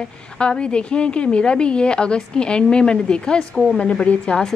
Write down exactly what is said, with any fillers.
अब अभी देखें कि मेरा भी ये अगस्त की एंड में मैंने देखा इसको, मैंने बड़ी एहतियात से